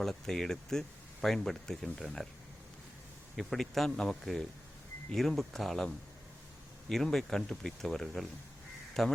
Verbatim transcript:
பழத்தை எடுத்து பயன்படுத்துகின்றனர். இப்படித்தான் நமக்கு இரும்பு காலம் இரும்பை கண்டுபிடித்தவர்கள் தமிழ்